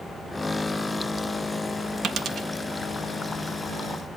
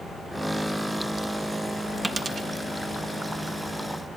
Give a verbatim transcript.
(no speech)